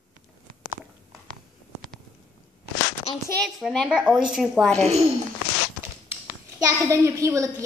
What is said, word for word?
And kids, remember, always drink water. Yeah, because then your pee will look